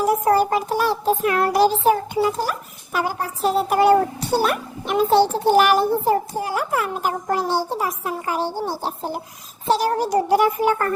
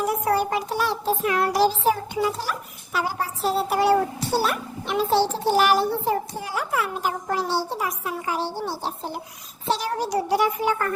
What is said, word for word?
ଶୋଇ ପଡ଼ିଥିଲା ଏତେ ସାଉଣ୍ଡରେ ବି ସେ ଉଠୁନଥିଲା। ତାପରେ ପଛରେ ଯେତେବେଳେ ଉଠିଲା ଆମେ ସେଇଠି ଥିଲାବେଳେ ହିଁ ସେ ଉଠିଗଲା। ତ ଆମେ ତାକୁ ପୁଣି ନେଇକି ଦର୍ଶନ କରେଇକି ନେଇକି ଆସିଲୁ। ସେଇଟାକୁ ବି ଦୁଦୁରା ଫୁଲ